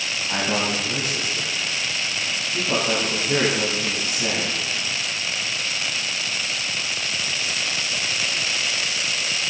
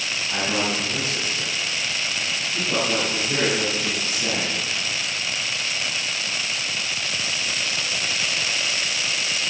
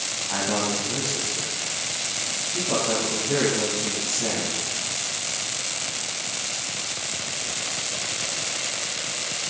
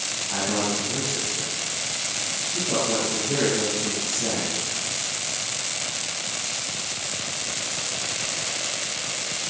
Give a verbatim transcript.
I brought up to her sister. She thought that was a very good thing to say.